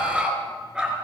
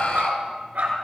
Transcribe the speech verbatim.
(no speech)